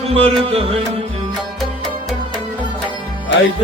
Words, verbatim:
मर्द